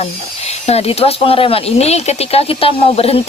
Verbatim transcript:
Nah, di tuas pengereman ini ketika kita mau berhenti